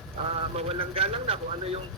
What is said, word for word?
uh, mawalang galang na kung ano yung